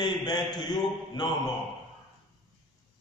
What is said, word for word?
bad to you no more.